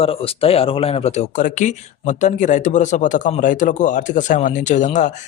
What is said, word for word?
వస్తాయి. అర్హులైన ప్రతి ఒక్కరికి. మొత్తానికి రైతు భరోసా పథకం రైతులకు ఆర్థిక సాయం అందించే విధంగా